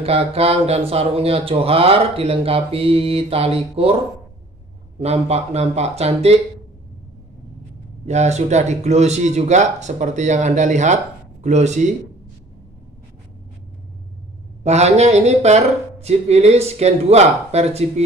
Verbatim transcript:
Gagang dan sarungnya Johar dilengkapi tali kur, nampak-nampak cantik. Ya, sudah di glossy juga seperti yang Anda lihat, glossy. Bahannya ini per Jeep Willys Gen dua, per Jeep